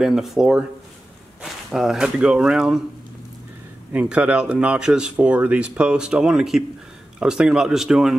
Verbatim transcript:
in the floor. Uh, had to go around and cut out the notches for these posts. I wanted to keep, I was thinking about just doing